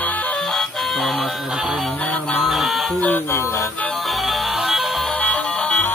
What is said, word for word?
Thomas Edisonnya mati.